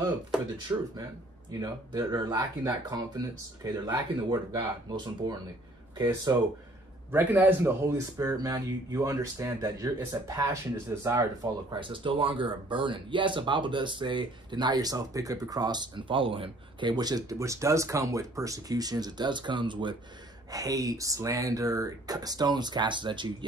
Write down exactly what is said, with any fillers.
love for the truth, man. You know, they're, they're lacking that confidence. Okay, they're lacking the word of God, most importantly. Okay, so recognizing the Holy Spirit, man, you, you understand that you're, it's a passion, it's a desire to follow Christ. It's no longer a burden. Yes, the Bible does say, deny yourself, pick up your cross, and follow him. Okay, which is which does come with persecutions. It does comes with hate, slander, stones casted at you.